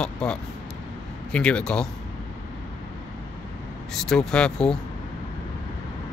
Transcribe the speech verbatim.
but you can give it a go. Still purple.